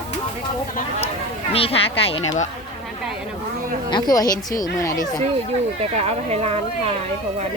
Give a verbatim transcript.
มีขาไก่อันไหนบ่ขาไก่อันนั้นบ่มีเอาคือว่าเห็นชื่อมื้อน่ะดิซะชื่ออยู่แต่ก็เอาไปให้ร้านขายเพราะว่า